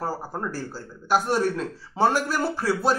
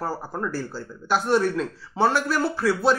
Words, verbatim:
आपण डील करि परबे ता सहित रीजनिंग मन रखिबे मु फेब्रुआरी